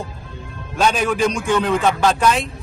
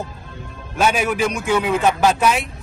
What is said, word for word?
Là, ils ont démonté, mais ils ont bataille.